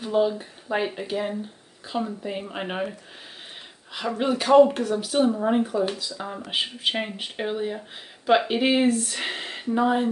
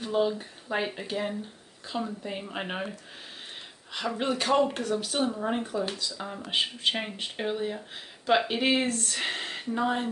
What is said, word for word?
vlog late again. Common theme, I know. I'm really cold because I'm still in my running clothes. Um, I should have changed earlier. But it is nine